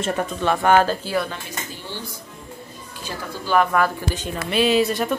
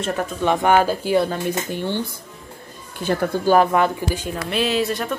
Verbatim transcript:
Já tá tudo lavado aqui, ó, na mesa tem uns que já tá tudo lavado, que eu deixei na mesa, já tá